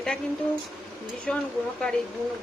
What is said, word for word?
এটা কিন্তু ভীষণ গুণকারী গুণ